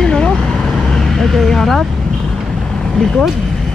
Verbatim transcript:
Yun, ano? Okay, harap, likod.